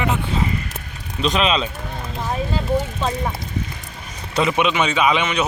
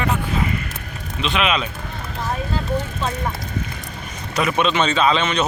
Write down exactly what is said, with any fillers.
दुसरा आलाय तरी परत मारी आलाय म्हणजे